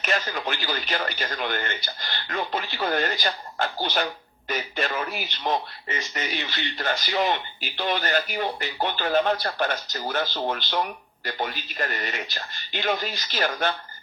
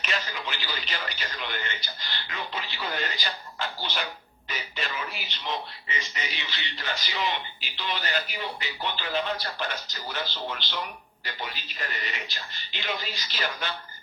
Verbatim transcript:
¿Qué hacen los políticos de izquierda y qué hacen los de derecha? Los políticos de derecha acusan de terrorismo, este, infiltración y todo negativo en contra de la marcha para asegurar su bolsón de política de derecha. Y los de izquierda